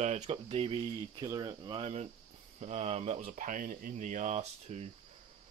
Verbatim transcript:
So it's got the D B killer at the moment. Um, that was a pain in the ass to